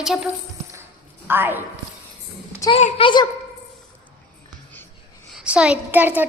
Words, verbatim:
Çabuk. Ay. Çay, ay çabuk. So, इधर तो